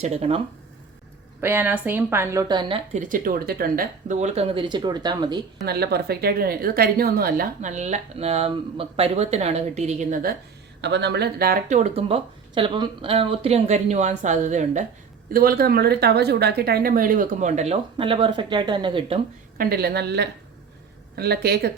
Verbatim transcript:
എടുക്കണം. അപ്പോൾ ഞാൻ ആ സെയിം പാനിലോട്ട് തന്നെ തിരിച്ചിട്ട് കൊടുത്തിട്ടുണ്ട്. ഇതുപോലെ അങ്ങ് തിരിച്ചിട്ട് കൊടുത്താൽ മതി. നല്ല പെർഫെക്റ്റ് ആയിട്ട് ഇത് കരിഞ്ഞൊന്നുമല്ല, നല്ല പരുവത്തിനാണ് കിട്ടിയിരിക്കുന്നത്. അപ്പോൾ നമ്മൾ ഡയറക്റ്റ് കൊടുക്കുമ്പോൾ ചിലപ്പം ഒത്തിരി അങ്ങ് കരിഞ്ഞു പോകാൻ സാധ്യതയുണ്ട്. ഇതുപോലെ നമ്മളൊരു തവ ചൂടാക്കിയിട്ട് അതിൻ്റെ മേളിൽ വെക്കുമ്പോൾ ഉണ്ടല്ലോ നല്ല പെർഫെക്റ്റ് ആയിട്ട് തന്നെ കിട്ടും. കണ്ടില്ലേ, നല്ല നല്ല കേക്ക്